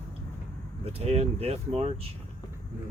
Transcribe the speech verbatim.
Bataan Death March.